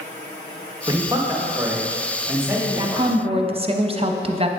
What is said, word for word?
But he plucked that prey and sent it back. On board, the sailors helped evacuate.